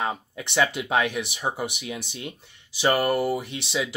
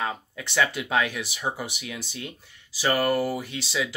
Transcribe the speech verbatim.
um, accepted by his Hurco C N C. So he said,